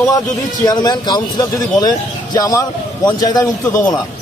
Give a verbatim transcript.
তোমার যদি chairman councillor যদি বলে যে আমার পঞ্চায়েত আমি উঠতে দেবো না,